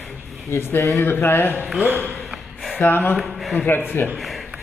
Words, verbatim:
И стягни до края. Само контракция.